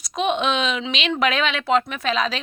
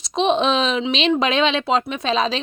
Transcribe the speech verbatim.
उसको मेन बड़े वाले पॉट में फैला दें।